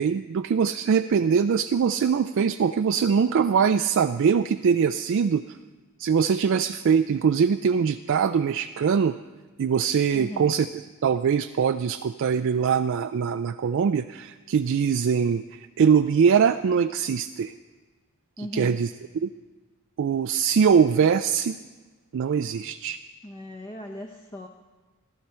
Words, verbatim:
do que você se arrepender das que você não fez, porque você nunca vai saber o que teria sido se você tivesse feito. Inclusive tem um ditado mexicano, e você com certeza talvez pode escutar ele lá na, na, na Colômbia, que dizem el hubiera no existe, que uhum. quer dizer o se houvesse não existe. É, olha só.